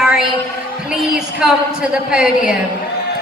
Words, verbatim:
Please come to the podium.